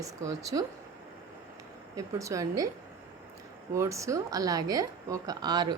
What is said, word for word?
వేసుకోవచ్చు. ఇప్పుడు చూడండి, ఓట్స్ అలాగే ఒక ఆరు